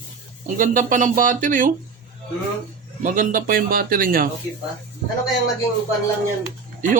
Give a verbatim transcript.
Ang ganda pa ng battery oh. Hmm? Maganda pa yung battery niya. Okay pa. Ano kayang maging upan lang yan? Yung